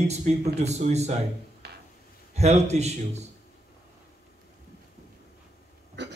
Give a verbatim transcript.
leads people to suicide, health issues.